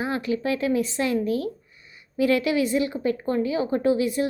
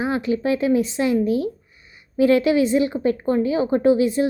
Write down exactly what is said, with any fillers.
ఆ క్లిప్ అయితే మిస్ అయింది. మీరైతే విజిల్కి పెట్టుకోండి. ఒక టూ విజిల్